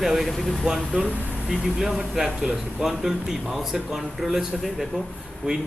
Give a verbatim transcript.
এখান থেকে control T টিপলে আমার ট্র্যাক চলে আসে। কন্ট্রোল টি মাউসের কন্ট্রোলের সাথে দেখো উইন